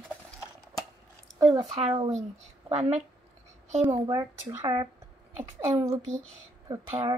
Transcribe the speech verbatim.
It was Halloween. Grandma came over to help Max and Ruby prepare